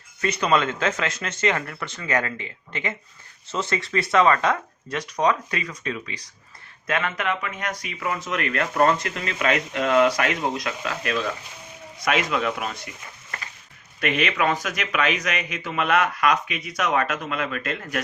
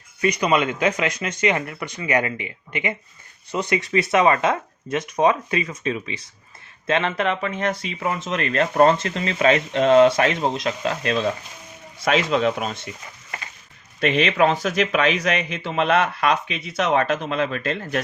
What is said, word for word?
Fish तुम्हाला देतोय, फ्रेशनेसची hundred percent guarantee आहे. ठीक आहे. सो सिक्स पीसचा वाटा just for three fifty rupees. त्यानंतर आपण ह्या सी प्रॉन्सवर येऊया. प्रॉन्सची तुम्ही प्राइस साईज बघू शकता. हे बघा साईज बघा प्रॉन्सची. तर हे प्रॉन्सचं जे प्राइस आहे हे तुम्हाला हाफ के जीचा वाटा तुम्हाला भेटेल.